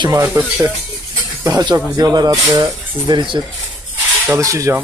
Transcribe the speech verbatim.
şımartıp daha çok videolar atmaya sizler için çalışacağım.